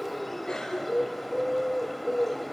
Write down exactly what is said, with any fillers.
(no speech)